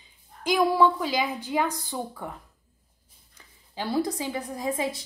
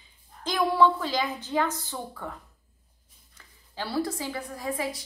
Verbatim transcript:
e uma colher de açúcar. É muito simples essa receitinha.